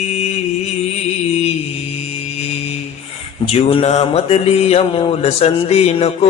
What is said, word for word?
जीवनामधली अमोल संधी नको